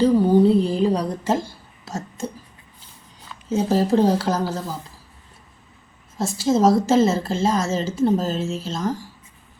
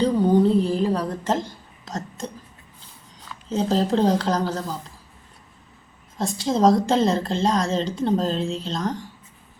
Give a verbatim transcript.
மூணு ஏழு வகுத்தல் பத்து. இதை இப்போ எப்படி வகுக்கலாங்கிறத பார்ப்போம். ஃபஸ்ட்டு இது வகுத்தலில் இருக்குல்ல, அதை எடுத்து நம்ம எழுதிக்கலாம்.